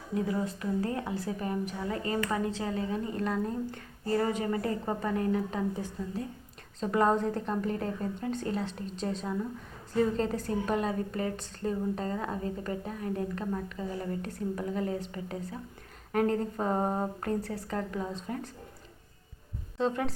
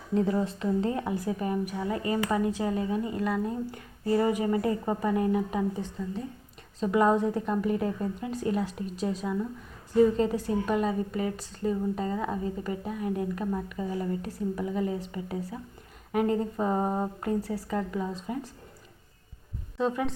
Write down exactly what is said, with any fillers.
నిద్ర వస్తుంది, అలసిపోయాం చాలా, ఏం పని చేయలే కానీ ఇలానే ఈరోజు ఏమంటే ఎక్కువ పని అయినట్టు అనిపిస్తుంది. సో బ్లౌజ్ అయితే కంప్లీట్ అయిపోయింది ఫ్రెండ్స్. ఇలా స్టిచ్ చేశాను. స్లీవ్కి అయితే సింపుల్ అవి ప్లేట్స్ స్లీవ్ ఉంటాయి కదా అవి అయితే పెట్టా. అండ్ వెనక మట్కా గల పెట్టి సింపుల్గా లేస్ పెట్టేసా. అండ్ ఇది princess cut blouse friends. So friends